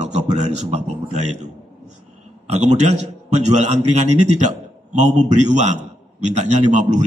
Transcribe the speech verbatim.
Oktober Hari Sumpah Pemuda itu. Nah, kemudian penjual angkringan ini tidak mau memberi uang, mintanya lima puluh ribu.